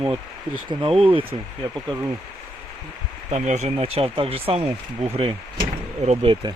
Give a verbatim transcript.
От, трішки на вулицю, я покажу, там я вже почав так же само бугри робити.